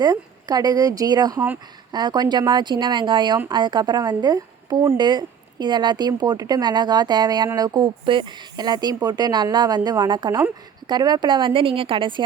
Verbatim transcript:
கடுகு, ஜீரகம், கொஞ்சமாக சின்ன வெங்காயம், அதுக்கப்புறம் வந்து பூண்டு இது எல்லாத்தையும் போட்டுட்டு மிளகாய், தேவையான அளவுக்கு உப்பு எல்லாத்தையும் போட்டு நல்லா வந்து வணக்கணும். கருவேப்பிலை வந்து நீங்கள் கடைசியாக